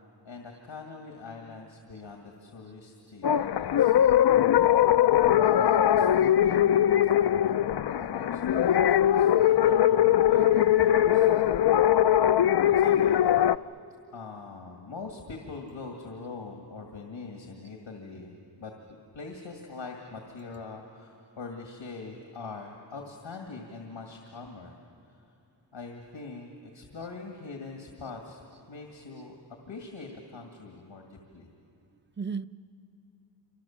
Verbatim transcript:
and the Canary Islands beyond the touristy uh, most people go to Rome or Venice in Italy, but places like Matera or Lecce are outstanding and much calmer. I think exploring hidden spots makes you appreciate the country more deeply.